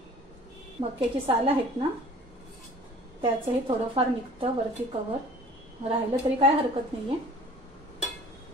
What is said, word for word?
मक्याची साल आहेत ना त्याचं हे थोडंफार निघतं वरती कव्हर, राहिलं तरी काय हरकत नाहीये.